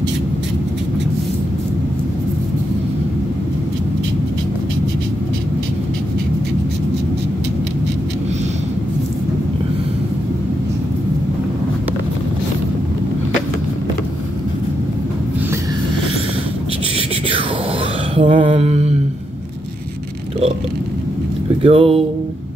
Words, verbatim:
Um, there we go.